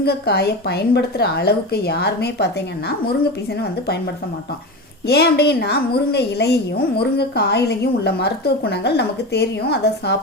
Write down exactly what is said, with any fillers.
முருங்கைக்காயை பயன்படுத்துகிற அளவுக்கு யாருமே பார்த்தீங்கன்னா முருங்கை பீசனை வந்து பயன்படுத்த மாட்டோம். ஏன் அப்படின்னா முருங்கை இலையையும் முருங்கைக்காயிலையும் உள்ள மருத்துவ குணங்கள் நமக்கு தெரியும், அதை சாப்பிட்டு